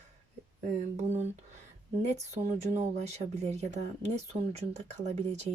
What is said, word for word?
bunun net sonucuna ulaşabilir ya da net sonucunda kalabileceğini